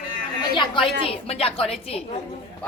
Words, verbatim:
มันอยากกอดไอจิมันอยากกอดไอจิ